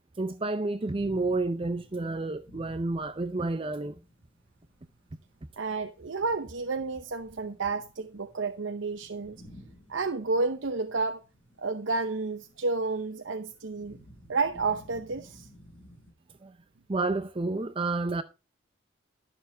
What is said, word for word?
inspired me to be more intentional when my, with my learning. And you have given me some fantastic book recommendations. I'm going to look up uh, Guns, Germs, and Steel right after this. Wonderful. And uh,